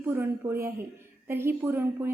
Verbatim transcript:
पुरणपोळी आहे. तर ही पुरणपोळी